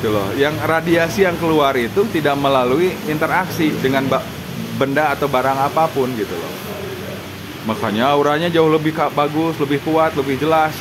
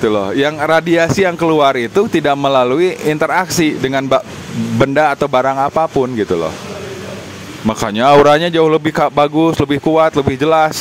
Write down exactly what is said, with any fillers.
loh. Yang radiasi yang keluar itu tidak melalui interaksi dengan benda atau barang apapun gitu loh. Makanya auranya jauh lebih bagus, lebih kuat, lebih jelas.